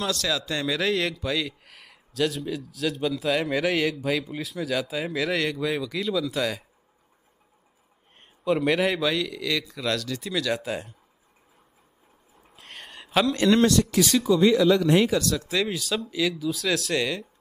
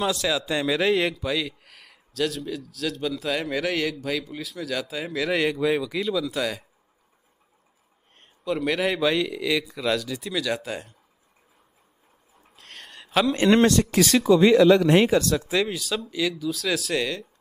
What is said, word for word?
से आते हैं, मेरा ही एक भाई जज जज बनता है, मेरा ही एक भाई पुलिस में जाता है, मेरा ही एक भाई वकील बनता है और मेरा ही भाई एक राजनीति में जाता है। हम इनमें से किसी को भी अलग नहीं कर सकते, भी सब एक दूसरे से